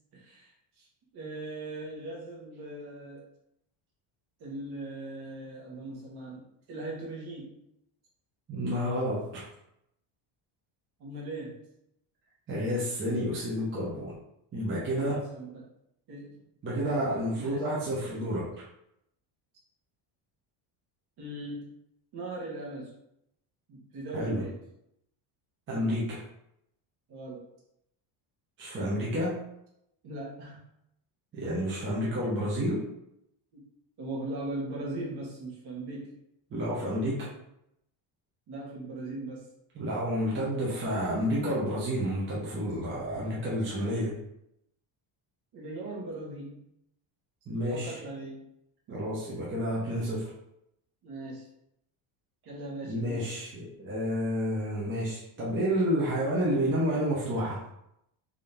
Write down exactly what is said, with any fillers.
آه، غاز ال ال اللهم صل على الهيدروجين. لا غلط. امال ايه؟ غاز ثاني أكسيد الكربون. يبقى كده ثاني إيه؟ يبقى كده المفروض واحد صفر دورك. مم. نهر الامازون في دولة حلو. ايه؟ أمريكا. غلط. مش في أمريكا؟ لا. يعني مش في أمريكا والبرازيل؟ هو في الأول البرازيل بس مش في امريكا. لا هو في أمريكا. لا في البرازيل بس. لا هو ممتد في أمريكا والبرازيل، ممتد في ال- أمريكا الشمالية. الإجابة البرازيل. توافق ماشي. عليه. خلاص يبقى كده اتنين صفر. ماشي. يلا يا باشا دور. ماشي آه ماشي. طب ايه الحيوان اللي بينام وعينه مفتوحة؟